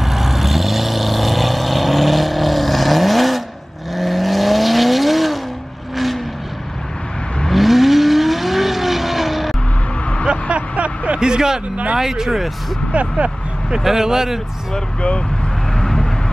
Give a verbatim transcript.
He's got nitrous. And it let it let him go.